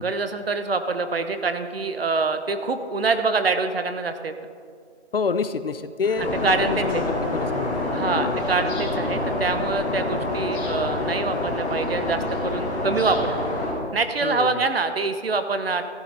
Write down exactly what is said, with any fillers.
गरज असेल तरच वापरलं पाहिजे कारण की अ, ते खूप उन्हाळ्यात बघा लाईट बिल सगळ्यांना जास्त येतं. हो, निश्चित, निश्चित. ते आणि ते कारण तेच आहे. हां, ते कारण तेच आहे. तर त्यामुळं त्या गोष्टी अ, नाही वापरल्या पाहिजे आणि जास्त करून कमी वापरा. नॅचरल हवा घ्या ना. ते एसी वापरणार